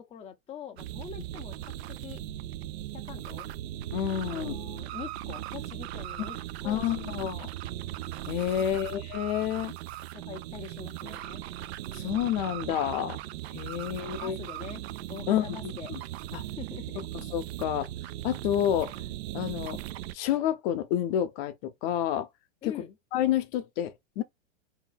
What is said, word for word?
ところだと、まあ、遠目っても比較的北関東、うん、あの日光、栃木県の日光、へえー、やっぱ行ったりしますね。そうなんだ。へえ。バスでね、大型バスで。そっかそっか。あと、あの、小学校の運動会とか、う結構、ん。都会の人って、な